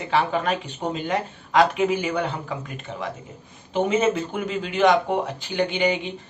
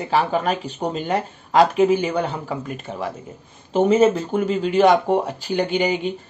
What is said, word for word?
काम करना है, किसको मिलना है, आपके भी लेवल हम कंप्लीट करवा देंगे। तो उम्मीद है बिल्कुल भी वीडियो आपको अच्छी लगी रहेगी।